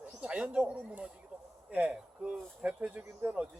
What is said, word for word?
자연적으로 무너지기도. 예, 그 대표적인 데는 어디